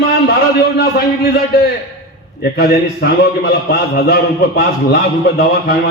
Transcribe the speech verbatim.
भारत योजना सांगितली जाते. एखाद्याने सांगावं की मला पाच हजार रुपये पाच लाख रुपये दवाखाना